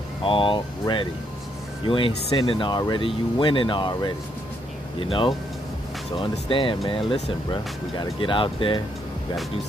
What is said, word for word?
already. You ain't sinning already, you winning already, you know? So understand, man, listen, bro, we gotta get out there, we gotta do